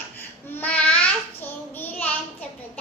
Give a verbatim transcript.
March, Hindi, and September.